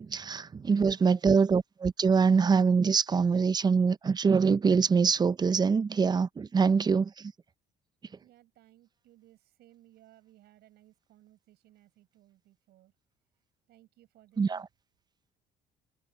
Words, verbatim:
It was better talking with you and having this conversation. It really feels me so pleasant. Yeah, thank you. Yeah, thank you. This same year we had a nice conversation as I told before. Thank you for the Yeah.